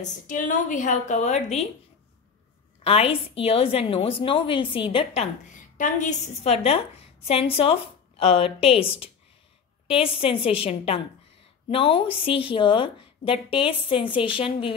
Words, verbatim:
Till now we have covered the eyes, ears and nose. Now we will see the tongue. Tongue is for the sense of uh, taste. Taste sensation, tongue. Now see here the taste sensation we will